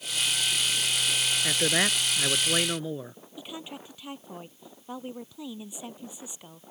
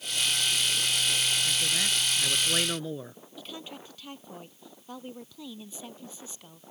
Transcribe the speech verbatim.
After that, I would play no more. We contracted typhoid while we were playing in San Francisco.